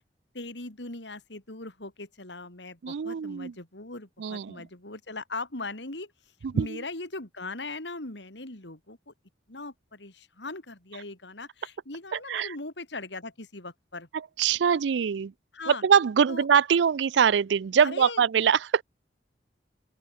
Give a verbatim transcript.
तेरी दुनिया से दूर होके चला मैं बहुत हुँ, मजबूर, बहुत हुँ। मजबूर चला। आप मानेंगी मेरा ये जो गाना है ना मैंने लोगों को इतना परेशान कर दिया ये गाना। ये गाना ना मेरे मुँह पे चढ़ गया था किसी वक़्त पर। अच्छा जी। हाँ, मतलब आप तो गुनगुनाती होंगी सारे दिन जब अरे मौका मिला।